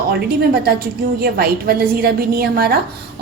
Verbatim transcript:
already मैं बता चुकी हूँ ये वाइट वाला ज़ीरा भी नहीं है हमारा